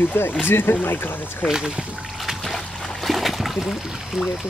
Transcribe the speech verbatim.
Two things. Oh my god, that's crazy. Can you, can you get